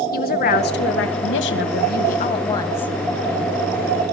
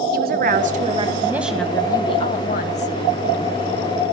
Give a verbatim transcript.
He was aroused to a recognition of their beauty all at once.